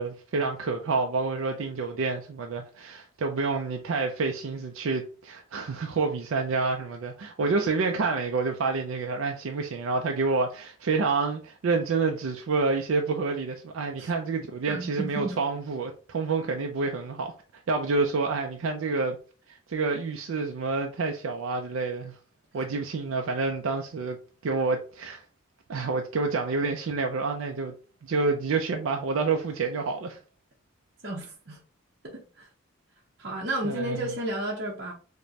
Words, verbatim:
非常可靠，包括说订酒店什么的，都不用你太费心思去货比三家什么的。我就随便看了一个，我就发链接给他，看行不行，然后他给我非常认真的指出了一些不合理的，什么，哎，你看这个酒店其实没有窗户，通风肯定不会很好，要不就是说，哎，你看这个这个浴室什么太小啊之类的，我记不清了，反正当时给我，哎，我给我讲的有点心累，我说啊，那你就就你就选吧，我到时候付钱就好了。笑死。好啊，那我们今天就先聊到这儿吧。